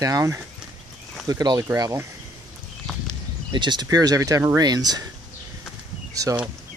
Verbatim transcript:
down. Look at all the gravel. It just appears every time it rains. So